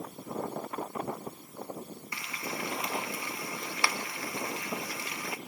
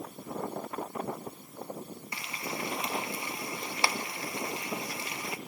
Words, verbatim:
(no speech)